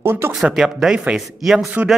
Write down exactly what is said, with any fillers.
Untuk setiap die phase yang sudah